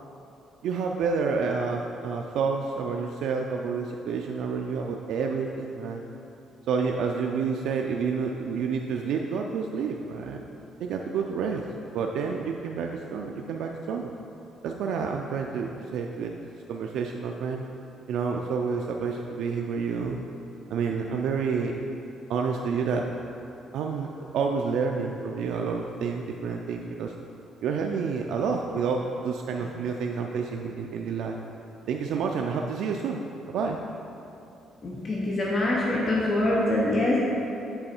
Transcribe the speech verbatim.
You have better uh, uh, thoughts about yourself, about the situation around you, about everything, right? So you, as you really said, if you know, you need to sleep, go to sleep, right? Take a good rest, but then you come back strong. You come back strong. That's what I- I'm trying to say to this conversation, my friend. You know, it's always a pleasure to be here with you. I mean, I'm very honest to you that I'm always learning from you a lot of things, different things, because you're helping me a lot with all those kind of new things I'm facing in, in the life. Thank you so much, and I hope to see you soon. Bye bye. Thank you so much for those words, and yes,